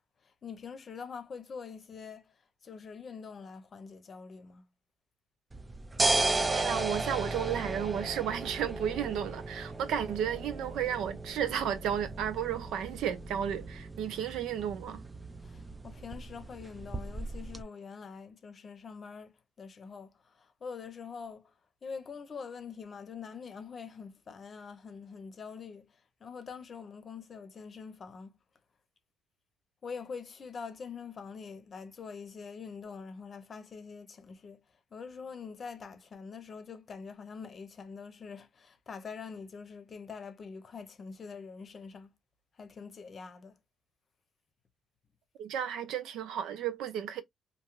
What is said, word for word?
你平时的话会做一些就是运动来缓解焦虑吗？那我像我这种懒人，我是完全不运动的。我感觉运动会让我制造焦虑，而不是缓解焦虑。你平时运动吗？我平时会运动，尤其是我原来就是上班的时候，我有的时候因为工作的问题嘛，就难免会很烦啊，很很焦虑。然后当时我们公司有健身房，我也会去到健身房里来做一些运动，然后来发泄一些情绪。有的时候你在打拳的时候，就感觉好像每一拳都是打在让你就是给你带来不愉快情绪的人身上，还挺解压的。你这样还真挺好的，就是不仅可以